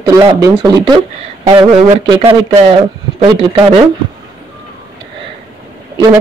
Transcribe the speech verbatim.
அப்படின்னு சொல்லிட்டு ஒவ்வொரு கேக்கா வைக்க போயிட்டு இருக்காரு.